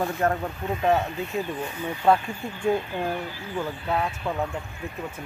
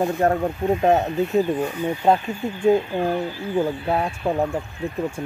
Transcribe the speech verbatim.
আপনাদেরকে আরেকবার পুরোটা দেখিয়ে দেবো। মানে প্রাকৃতিক যে ইগুলো গাছপালা দেখতে পাচ্ছেন